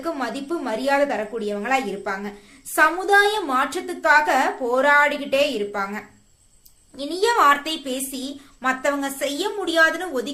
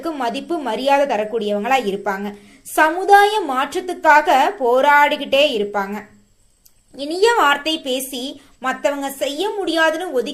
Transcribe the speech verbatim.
மதிப்பு மரியாதை தரக்கூடியவங்களா இருப்பாங்க. சமுதாய மாற்றத்துக்காக போராடிக்கிட்டே இருப்பாங்க. இனிய வார்த்தை பேசி மற்றவங்க செய்ய முடியாதுன்னு ஒதுக்கி